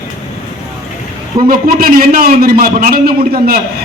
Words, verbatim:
உங்க கூட்டணி என்ன ஆகும் தெரியுமா? இப்ப நடந்து முடிஞ்ச அந்த